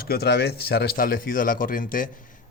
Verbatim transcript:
que otra vez se ha restablecido la corriente